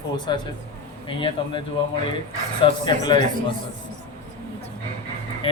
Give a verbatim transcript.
ફોસા છે. અહીંયા તમને જોવા મળે સબસ્કેપ્યુલર ઇસ્મસ.